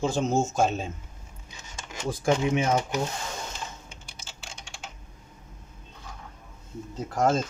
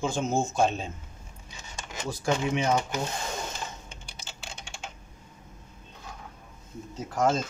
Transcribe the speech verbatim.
थोड़ा सा मूव कर लें, उसका भी मैं आपको दिखा देता